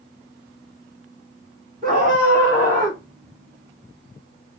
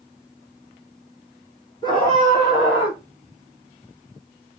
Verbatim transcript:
(no speech)